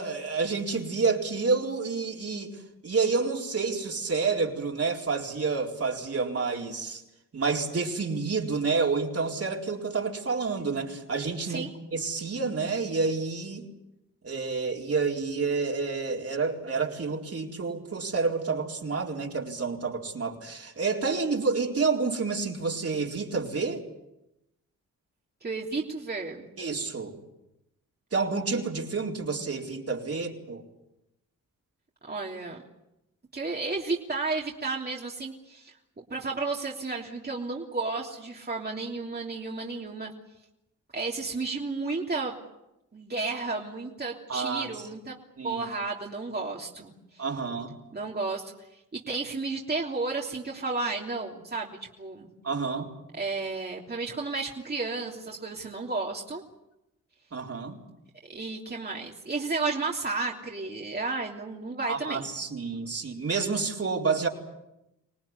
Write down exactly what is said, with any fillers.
a gente via aquilo e, e, e aí eu não sei se o cérebro, né, fazia, fazia mais, mais definido, né? Ou então se era aquilo que eu estava te falando, né? A gente Sim. não conhecia, né? E aí, é, e aí é, é, era, era aquilo que, que, o, que o cérebro estava acostumado, né? Que a visão estava acostumada. É, Tayane, e tem algum filme assim que você evita ver? Que eu evito ver? Isso. Tem algum tipo de filme que você evita ver? Olha, que eu evitar, evitar mesmo, assim, pra falar pra você, assim, olha, um filme que eu não gosto de forma nenhuma, nenhuma, nenhuma, é esses filmes de muita guerra, muita tiro, ah, muita porrada, não gosto. Aham. Não gosto. E tem filme de terror, assim, que eu falo, ai, não, sabe, tipo, Aham. é, principalmente quando mexe com criança, essas coisas assim, eu não gosto. Aham. E que mais? E esse negócio de massacre, ai, não, não vai também. Ah, sim, sim. Mesmo se for baseado